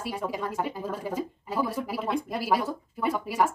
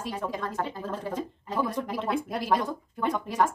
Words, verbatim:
C has topic that you have started and those numbers that and I hope you understood many important points. We have very also few points of previous class.